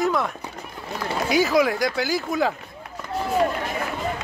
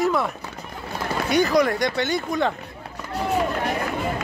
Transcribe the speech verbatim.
¡Híjole! De película.